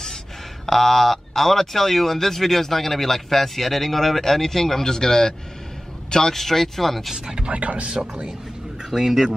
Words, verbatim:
Uh, I want to tell you, and this video is not going to be like fancy editing or anything, but I'm just going to talk straight through, and it's just like, my car is so clean. Cleaned it